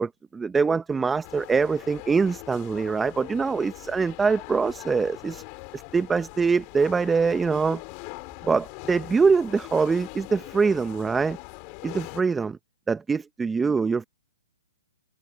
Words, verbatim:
For they want to master everything instantly, right? But you know, it's an entire process. It's step by step, day by day. You know, but the beauty of the hobby is the freedom, right? It's the freedom that gives to you. Your